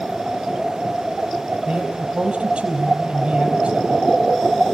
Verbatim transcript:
They are opposed to two and we have accepted.